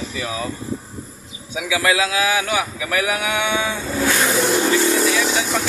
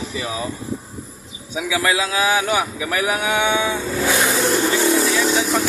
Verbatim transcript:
Yo. San gamay lang uh, ano ah, gamay lang ah. Uh,